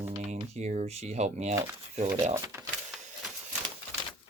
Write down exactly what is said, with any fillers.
name here. She helped me out to fill it out.